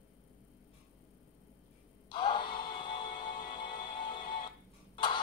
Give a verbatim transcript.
(no speech)